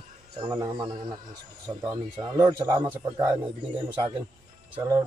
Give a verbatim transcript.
sa mga naman ng anak. Santo amin. Sa Lord, salamat sa pagkain na ibinigay mo sa akin. Sa Lord,